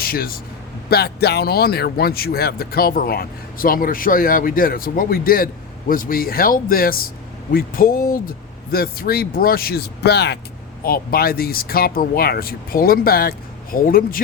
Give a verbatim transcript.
brushes back down on there once you have the cover on. So I'm going to show you how we did it. So what we did was we held this, we pulled the three brushes back by these copper wires. You pull them back, hold them